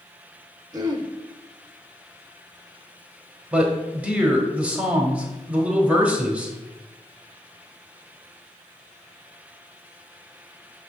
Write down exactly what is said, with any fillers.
But dear, the songs, the little verses,